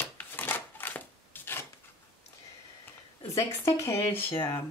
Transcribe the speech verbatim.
Sechs der Kelche.